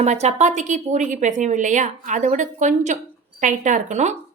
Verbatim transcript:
நம்ம சப்பாத்திக்கு பூரிக்கு பிசையும் இல்லையா, அதை விட கொஞ்சம் டைட்டாக இருக்கணும்.